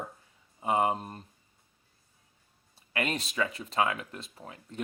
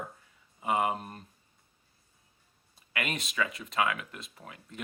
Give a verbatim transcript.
um, any stretch of time at this point, because